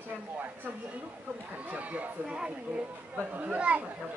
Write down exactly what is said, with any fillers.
Trong những lúc không phải chậm việc sử dụng dịch vụ vận chuyển và theo